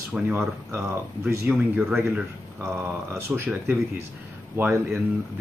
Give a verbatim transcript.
when you are uh, resuming your regular uh, social activities, while in